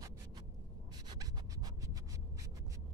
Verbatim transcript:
(no speech)